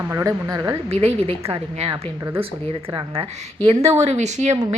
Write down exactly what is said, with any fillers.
நம்மளோட முன்னோர்கள் விதை விதைக்காதீங்க அப்படின்றது சொல்லியிருக்கிறாங்க. எந்த ஒரு விஷயமுமே